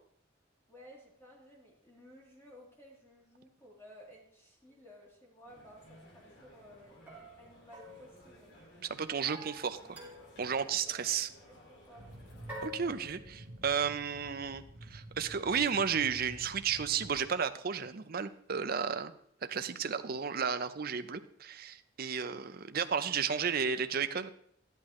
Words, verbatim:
Ouais, j'ai plein de jeux, mais le jeu auquel je joue pour euh, être chill euh, chez moi, ben, ça sera toujours euh, Animal Crossing. C'est un peu ton jeu confort, quoi. Ton jeu anti-stress. C'est ça. Ok, ok. Euh, Est-ce que oui, moi j'ai j'ai une Switch aussi. Bon, j'ai pas la Pro, j'ai la normale. Euh, la, la classique, c'est la orange, la, la rouge et bleue. Et euh, d'ailleurs, par la suite, j'ai changé les, les Joy-Con.